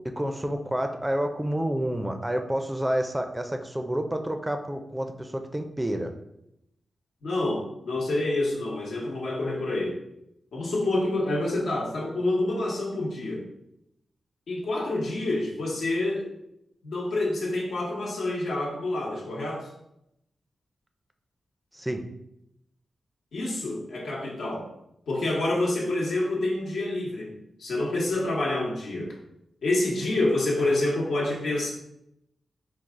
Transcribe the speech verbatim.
e consumo quatro, aí eu acumulo uma. Aí eu posso usar essa, essa que sobrou para trocar por, com outra pessoa que tem pera. Não, não seria isso, não. O exemplo não vai correr por aí. Vamos supor que aí você está você tá acumulando uma maçã por dia. Em quatro dias, você, não, você tem quatro maçãs já acumuladas, correto? Sim. Isso é capital. Porque agora você, por exemplo, tem um dia livre. Você não precisa trabalhar um dia. Esse dia, você, por exemplo, pode pensar...